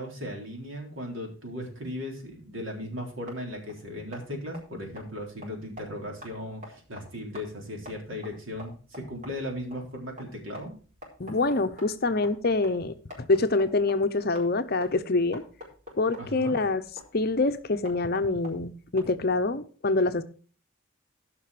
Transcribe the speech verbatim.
se alinean cuando tú escribes de la misma forma en la que se ven las teclas, por ejemplo, signos de interrogación, las tildes hacia cierta dirección, ¿se cumple de la misma forma que el teclado? Bueno, justamente, de hecho también tenía mucho esa duda cada que escribía, porque Ajá. las tildes que señala mi, mi teclado, cuando las